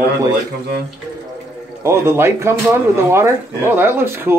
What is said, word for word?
Oh, the light comes on? Oh, the light comes on with the water? Yeah. Oh, that looks cool.